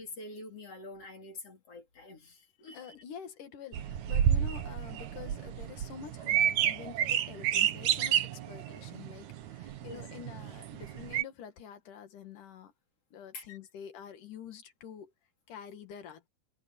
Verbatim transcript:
Say, leave me alone. I need some quiet time. Uh, yes, it will. But you know, uh, because uh, there is so much, even with elephants, there is so much exploitation. Like, you know, in uh, different kind of Rath Yatras and uh, uh, things, they are used to carry the Rath.